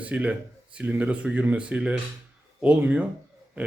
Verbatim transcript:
silindire su girmesiyle olmuyor.